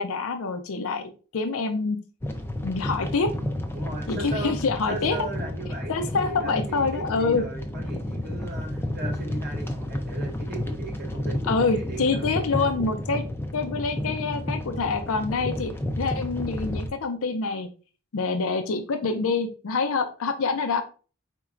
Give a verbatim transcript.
đã rồi chị lại kiếm em hỏi tiếp. Đúng rồi, chị kiếm em chị hỏi tiếp. Sơ sơ là vậy thôi đó. Ừ. Có gì chị cứ uh, seminar đi, em sẽ lên chi tiết cho chị cái thông tin. Ừ, chi tiết luôn một cái cái cái cái cái cụ thể. Còn đây chị thêm những những cái thông tin này để để chị quyết định đi, thấy hấp hấp dẫn rồi đó.